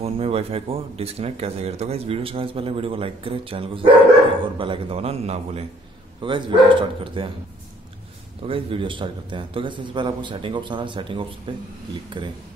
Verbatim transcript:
Phone में wifi को disconnect कैसे करें। तो गाइस वीडियो से गाइस पहले वीडियो को लाइक करें, चैनल को सब्सक्राइब करें और बेल आइकन दबाना ना भूलें। तो गाइस वीडियो स्टार्ट करते हैं तो गाइस वीडियो स्टार्ट करते हैं तो गाइस सबसे पहले आपको सेटिंग ऑप्शन है, सेटिंग ऑप्शन पे क्लिक करें।